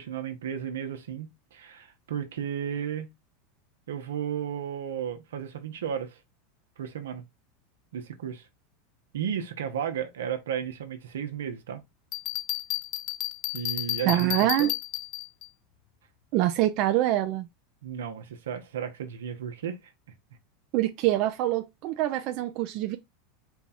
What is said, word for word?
continuar na empresa mesmo assim, porque eu vou fazer só vinte horas por semana desse curso. E isso que a vaga era para inicialmente seis meses, tá? E ah, não aceitaram ela. Não, mas será, será que você adivinha por quê? Porque ela falou, como que ela vai fazer um curso de